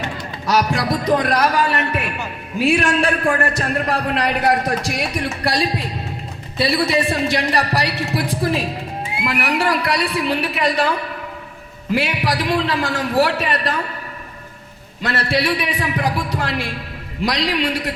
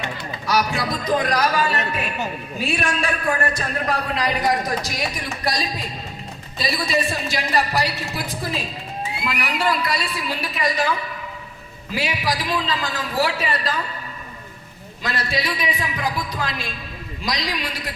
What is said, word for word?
ఆ ప్రభుత్వం రావాలంటే మీరందరూ కూడా చంద్రబాబు నాయుడు గారితో చేతులు కలిపి తెలుగుదేశం జెండా పైకి పుచ్చుకుని మనందరం కలిసి ముందుకెళ్దాం. మే పదమూడున మనం ఓటేద్దాం. మన తెలుగుదేశం ప్రభుత్వాన్ని మళ్ళీ ముందుకు